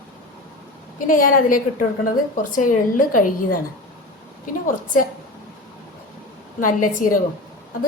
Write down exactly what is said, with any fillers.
പിന്നെ ഞാൻ അതിലേക്ക് ഇട്ട് കൊടുക്കുന്നത് കുറച്ച് എള്ള് കഴുകിയതാണ്, പിന്നെ കുറച്ച് നല്ല ജീരകം, അത്